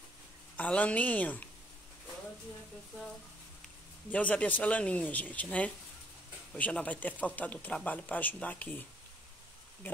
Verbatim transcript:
A Laninha. Bom dia, pessoal. Deus abençoe a Laninha, gente, né? Hoje ela vai ter faltado o trabalho para ajudar aqui.